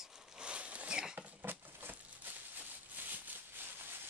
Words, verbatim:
Yeah.